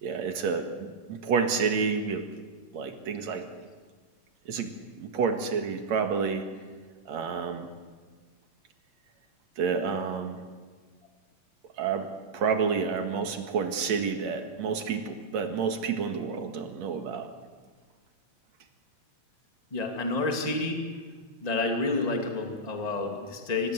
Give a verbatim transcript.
Yeah, it's a important city. We have like things like it's an important city. It's probably um, the um, our probably our most important city that most people, but most people in the world don't know about. Yeah, another city that I really like about, about the States